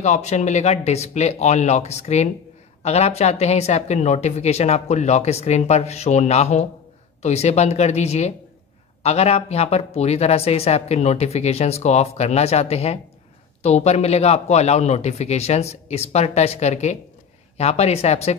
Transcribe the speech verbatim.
Option मिलेगा display on lock screen. अगर आप चाहते हैं इस ऐप के नोटिफिकेशन आपको लॉक स्क्रीन पर शो ना हो तो इसे बंद कर दीजिए। अगर आप यहाँ पर पूरी तरह से इस ऐप के नोटिफिकेशंस को ऑफ करना चाहते हैं तो ऊपर मिलेगा आपको अलाउ नोटिफिकेशंस, इस पर टच करके यहाँ पर इस ऐप से